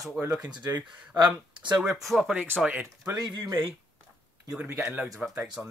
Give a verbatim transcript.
what we're looking to do. Um, so we're properly excited. Believe you me, you're going to be getting loads of updates on this.